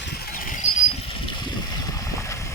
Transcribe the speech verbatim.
(no speech)